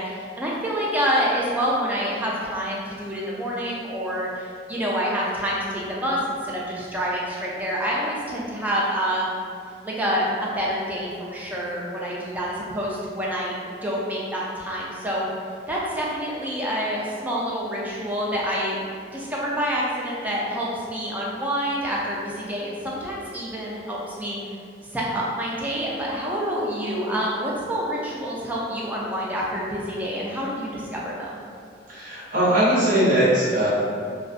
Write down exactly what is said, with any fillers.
And I feel like, uh, as well, when I have time to do it in the morning or, you know, I have time to take the bus instead of just driving straight there, I always tend to have, um, like a, a better day for sure when I do that as opposed to when I don't make that time. So that's definitely a small little ritual that I discovered by accident that helps me unwind after a busy day and sometimes even helps me set up my day. But how about you? Um, what small rituals help you unwind after a busy day and how did you discover them? Uh, I would say that. Uh,